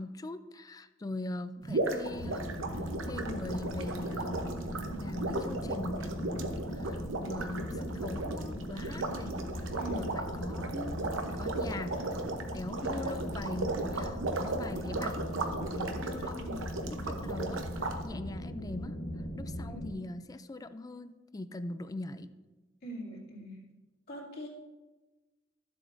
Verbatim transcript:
một chút, rồi uh, phải thi thêm về về các chương trình uh, sân khấu và hát này, xong rồi phải có có nhạc kéo mưa bài có bài kế bạc nhẹ nhàng êm đềm á. Lúc sau thì uh, sẽ sôi động hơn thì cần một đội nhảy. Ừ, ừ. Có cái